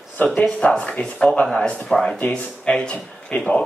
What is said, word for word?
So this task is organized by these eight people.